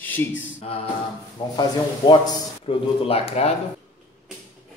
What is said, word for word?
X. Ah, vamos fazer um box produto lacrado.